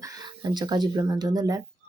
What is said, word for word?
dan cakap je belum nonton tu lah.